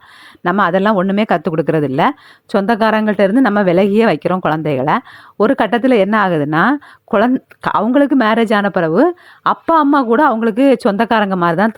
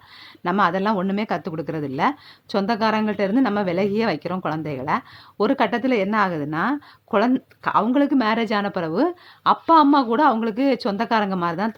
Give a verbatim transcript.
நம்ம அதெல்லாம் ஒன்றுமே கற்றுக் கொடுக்கறது இல்லை. சொந்தக்காரங்கள்ட்ட இருந்து நம்ம விலகியே வைக்கிறோம் குழந்தைகளை. ஒரு கட்டத்தில் என்ன ஆகுதுன்னா, குழந்தை அவங்களுக்கு மேரேஜ் ஆன பிறகு அப்பா அம்மா கூட அவங்களுக்கு சொந்தக்காரங்க மாதிரி தான்